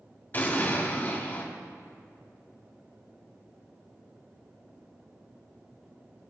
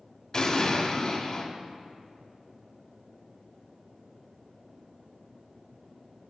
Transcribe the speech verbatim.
(no speech)